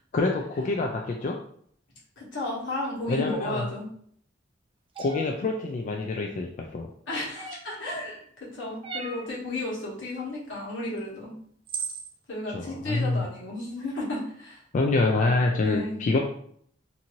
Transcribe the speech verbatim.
그래도 고기가 낫겠죠? 그쵸. 사람은 고기를 왜냐면 먹어야죠. 고기는 프로틴이 많이 들어있으니까 또. 그쵸. 그리고 어떻게 고기 없이 어떻게 삽니까? 아무리 그래도. 저희가 그쵸. 아, 채식주의자도 아니고. 그럼요. 아, 저는 네. 비건